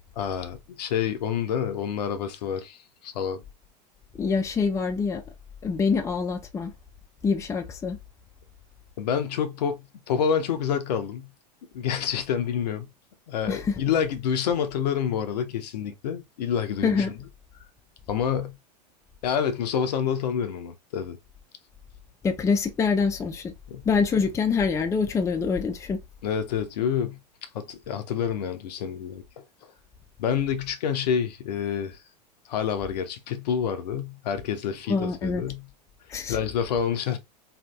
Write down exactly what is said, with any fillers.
Aa, şey onun değil mi? Onun arabası var falan. Ya şey vardı ya, Beni Ağlatma diye bir şarkısı. Ben çok pop, pop'a ben çok uzak kaldım. Gerçekten bilmiyorum. Ee, illa ki duysam hatırlarım bu arada kesinlikle. İlla ki duymuşumdur. Ama ya evet, Mustafa Sandal'ı tanıyorum ama tabii. Ya klasiklerden sonuçta. Ben çocukken her yerde o çalıyordu, öyle düşün. Evet evet, yo, yo. Hat- hatırlarım yani, duysam illa ki. Ben de küçükken şey e, hala var gerçi, Pitbull vardı. Herkesle feat Aa, atıyordu. evet. Plajda falan